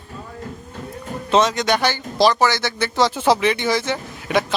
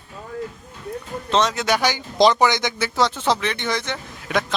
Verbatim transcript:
তোমাকে দেখাই পরপর এই দেখতে পাচ্ছ সব রেডি হয়েছে। এটা